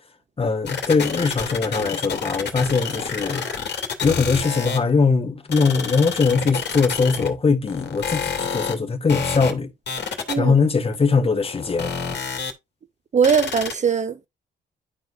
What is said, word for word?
呃，对于日常生活上来说的话，我发现就是有很多事情的话，用用人工智能去做搜索，会比我自己去做搜索它更有效率，然后嗯，能节省非常多的时间。我也发现。